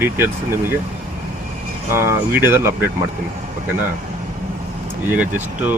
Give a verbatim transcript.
Details ನಿಮಗೆ ವಿಡಿಯೋದಲ್ಲಿ update ಮಾಡ್ತೀನಿ, ಓಕೆನಾ. ಈಗ ಜಸ್ಟು